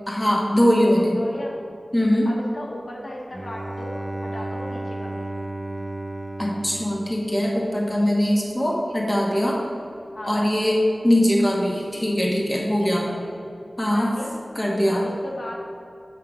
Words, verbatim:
हाँ, धो ली मैंने। धो लिया। हम्म अब हम्म। इसका ऊपर का हिस्सा काट दो, हटा दो नीचे का भी। अच्छा ठीक है, ऊपर का मैंने इसको हटा दिया। और हाँ। ये नीचे का भी, ठीक है ठीक है, हो गया। हाँ हटा दिया। कर दिया। अब उसके बाद